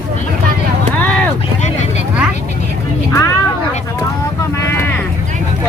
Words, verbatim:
อ้าวอ้าวก็มา